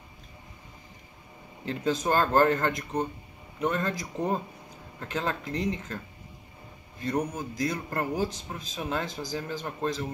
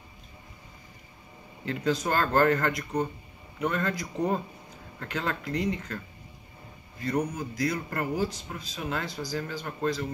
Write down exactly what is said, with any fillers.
Ele pensou, ah, agora erradicou. Não erradicou. Aquela clínica virou modelo para outros profissionais fazer a mesma coisa.